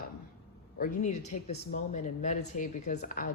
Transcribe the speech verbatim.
or you need to take this moment and meditate because I